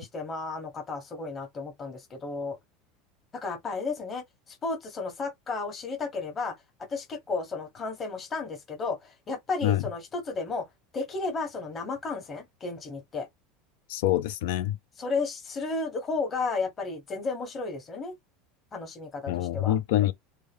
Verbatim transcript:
して、まあ、あの方はすごいなって思ったんですけど、だからやっぱりあれですね、スポーツ、そのサッカーを知りたければ、私結構その観戦もしたんですけど、やっぱりそはい。の一つでも、できればその生観戦、現地に行って、そうですね。それする方がやっぱり全然面白いですよね。楽しみ方としてもうは。本当に。